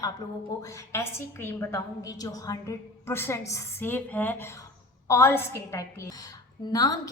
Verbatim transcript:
आप लोगों को ऐसी क्रीम बताऊंगी जो हंड्रेड परसेंट सेफ है ऑल स्किन टाइप के लिए। नाम